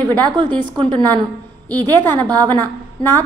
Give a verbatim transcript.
విడాకులు తీసుకుంటున్నాను. ఇదే తన భావన. నా